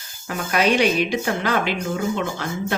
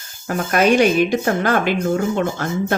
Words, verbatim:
நம்ம கையில் எடுத்தோம்னா அப்படியே நொறுங்கணும். அந்த